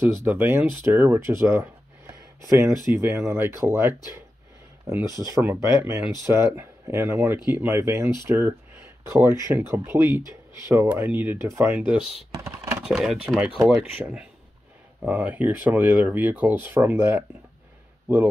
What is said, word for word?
is the Vanster, which is a fantasy van that I collect. And this is from a Batman set. And I want to keep my Vanster collection complete. So I needed to find this to add to my collection. Uh, here's some of the other vehicles from that